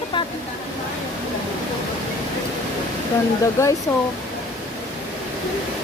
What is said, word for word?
Ganda guys, so